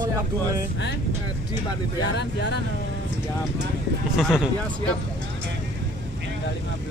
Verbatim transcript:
Siap bos. Eh, di mana itu? Siaran, siaran. Siap. Ya siap. Tinggal lima belas.